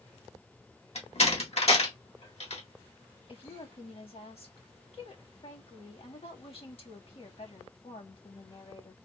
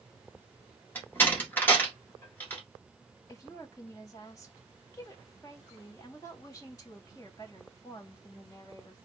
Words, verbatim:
If your opinion is asked, give it frankly and without wishing to appear better informed than the narrator